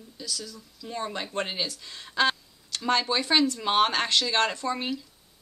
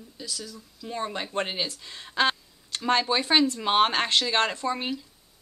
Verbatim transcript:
this is more like what it is. Um, my boyfriend's mom actually got it for me.